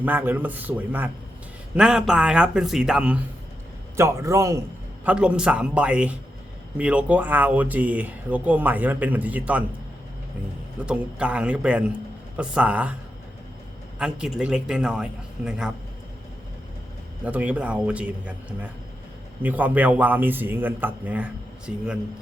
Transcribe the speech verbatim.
มากเลยแล้วมันสวยมากหน้าตาครับเป็นสีดำเจาะร่องพัดลมสามใบมีโลโก้ อาร์ โอ จี โลโก้ใหม่ที่มันเป็นเหมือนดิจิตอลแล้วตรงกลางนี่ก็เป็นภาษาอังกฤษเล็กๆน้อยๆนะครับแล้วตรงนี้ก็เป็น อาร์ โอ จี เหมือนกันใช่ไหมมีความแวววาวมีสีเงินตัดไหมสีเงิน